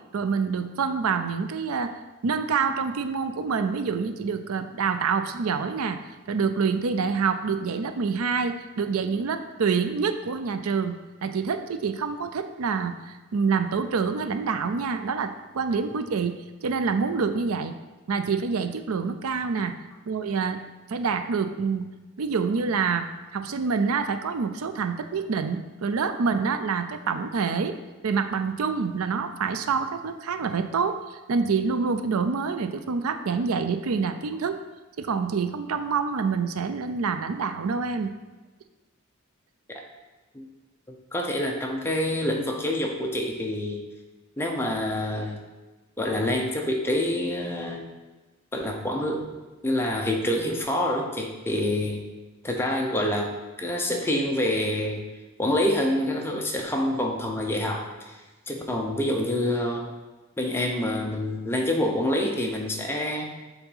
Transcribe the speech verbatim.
rồi mình được phân vào những cái uh, nâng cao trong chuyên môn của mình. Ví dụ như chị được uh, đào tạo học sinh giỏi nè, rồi được luyện thi đại học, được dạy lớp mười hai, được dạy những lớp tuyển nhất của nhà trường là chị thích, chứ chị không có thích là làm tổ trưởng hay lãnh đạo nha. Đó là quan điểm của chị, cho nên là muốn được như vậy là chị phải dạy chất lượng nó cao nè, rồi uh, phải đạt được, ví dụ như là học sinh mình á, phải có một số thành tích nhất định, rồi lớp mình á, là cái tổng thể về mặt bằng chung là nó phải so với các lớp khác là phải tốt. Nên chị luôn luôn phải đổi mới về cái phương pháp giảng dạy để truyền đạt kiến thức, chứ còn chị không trông mong là mình sẽ lên làm lãnh đạo đâu em. Có thể là trong cái lĩnh vực giáo dục của chị thì nếu mà gọi là lên cái vị trí gọi là quản lý như là hiệu trưởng hiệu phó rồi đó chị, thì thật ra gọi là cái sẽ thiên về quản lý hơn, nó sẽ không còn thuần là dạy học. Chứ còn ví dụ như bên em mà mình lên cái bộ quản lý thì mình sẽ